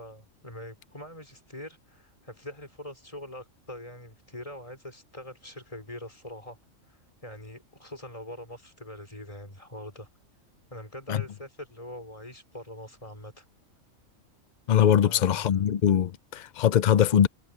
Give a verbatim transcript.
لما يكون معايا ماجستير هيفتح لي فرص شغل أكتر يعني بكتيرة، وعايز أشتغل في شركة كبيرة الصراحة يعني، خصوصا لو برا مصر تبقى لذيذة يعني الحوار ده. أنا بجد عايز أسافر اللي هو وأعيش برا مصر عامة. انا برضو بصراحة يعني. برضو حاطط هدف قدامي